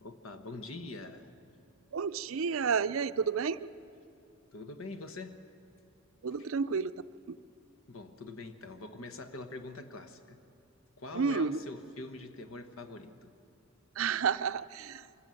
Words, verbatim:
Opa, bom dia! Bom dia! E aí, tudo bem? Tudo bem, e você? Tudo tranquilo, tá? Bom, tudo bem então. Vou começar pela pergunta clássica. Qual é o Hum. seu filme de terror favorito?